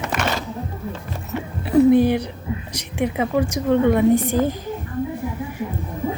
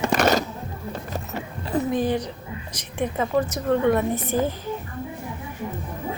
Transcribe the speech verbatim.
মেয়ের শীতের কাপড় চোপড়গুলো নিছি।